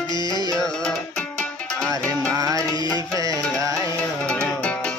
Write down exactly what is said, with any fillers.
दियो, अरे मारी फैलायो।